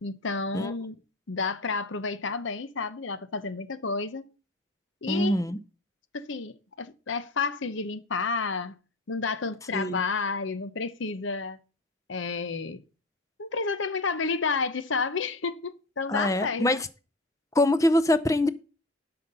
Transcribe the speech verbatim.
Então, dá pra aproveitar bem, sabe? Dá pra fazer muita coisa. E, Uhum. tipo assim, é, é fácil de limpar, não dá tanto Sim. trabalho, não precisa, é, não precisa ter muita habilidade, sabe? Então Ah, dá é? certo. Mas como que você aprende?